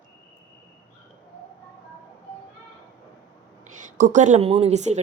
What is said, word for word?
குக்கரில் மூணு விசில்